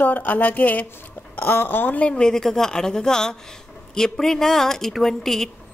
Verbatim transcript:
అలాగే ఆన్లైన్ వేదికగా అడగగా ఎప్పుడైనా ఇటువంటి